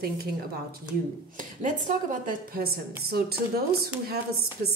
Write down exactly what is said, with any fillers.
thinking about you. Let's talk about that person. So to those who have a specific